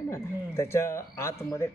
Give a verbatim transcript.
त्याच्या आतमध्ये